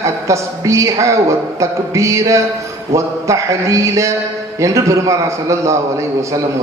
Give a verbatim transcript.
அத்தஸ்பீஹ வத்தக்பீர வத்தஹலீல என்று பெருமானார் ஸல்லல்லாஹு அலைஹி வஸல்லம்